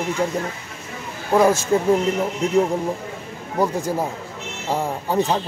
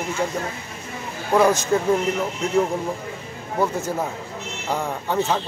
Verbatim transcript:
বিচার গেল, ওরাও স্টেটমেন্ট দিল, ভিডিও করলো, বলতেছে না আমি থাকবো।